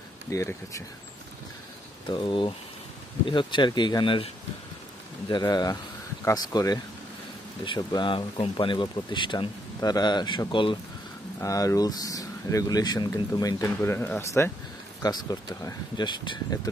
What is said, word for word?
দিয়ে রেখেছে। তো এই হচ্ছে আর কি এখানের যারা কাজ করে যেসব কোম্পানি বা প্রতিষ্ঠান, তারা সকল রুলস রেগুলেশন কিন্তু মেনটেন করে রাস্তায় কাজ করতে হয়। জাস্ট এত